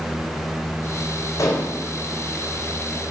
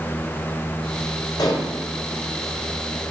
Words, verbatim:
(no speech)